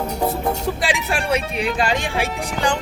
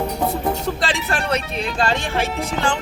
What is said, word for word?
सुप सुप गाडी चालवायची आहे. गाडी हाय तशी लावून